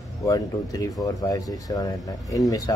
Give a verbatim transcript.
one two three four five six seven eight nine, इनमें से